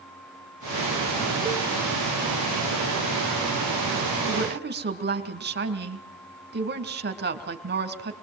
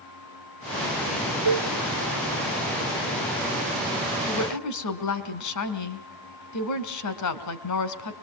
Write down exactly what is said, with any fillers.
They were ever so black and shiny. They weren't shut up like Nora's putty.